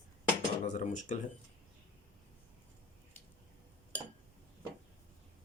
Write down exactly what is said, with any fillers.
आना ज़रा मुश्किल है।